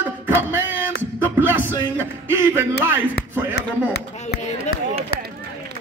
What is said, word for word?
commands the blessing, even life forevermore. Hallelujah.